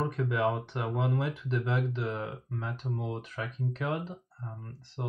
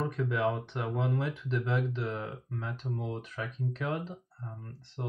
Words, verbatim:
Talk about uh, one way to debug the Matomo tracking code. Um, so